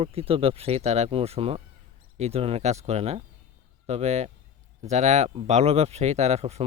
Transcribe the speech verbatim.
প্রকৃত ব্যবসায়ী তারা কোনো সময় এই ধরনের কাজ করে না। তবে যারা ভালো ব্যবসায়ী তারা সবসময়